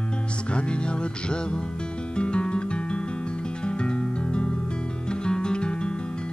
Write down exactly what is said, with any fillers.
skamieniałe drzewo.